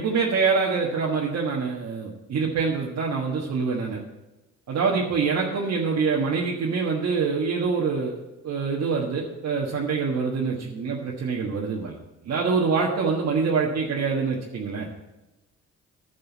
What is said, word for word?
எப்பவுமே தயாராக இருக்கிற மாதிரி தான் நான் இருப்பேன்றது தான் நான் வந்து சொல்லுவேன் நான். அதாவது இப்போ எனக்கும் என்னுடைய மனைவிக்குமே வந்து ஏதோ ஒரு இது வருது, சண்டைகள் வருதுன்னு வச்சுக்கோங்களேன், பிரச்சனைகள் வருது. மேலே இல்லாத ஒரு வாழ்க்கை வந்து மனித வாழ்க்கையே கிடையாதுன்னு வச்சுக்கிங்களேன்.